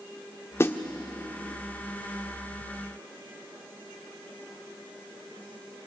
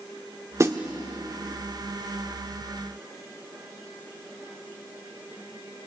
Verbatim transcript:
(no speech)